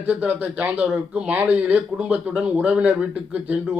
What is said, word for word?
நட்சத்திரத்தை சார்ந்தவர்களுக்கு மாலையிலே குடும்பத்துடன் உறவினர் வீட்டுக்கு சென்று